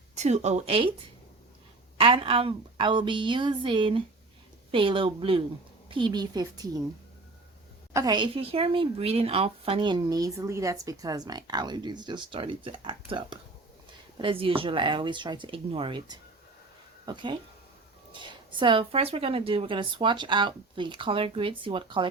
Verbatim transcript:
two oh eight, and um, I will be using Phthalo Blue P B fifteen. Okay, if you hear me breathing all funny and nasally, that's because my allergies just started to act up. But as usual, I always try to ignore it. Okay, so first we're going to do, we're going to swatch out the color grid, see what color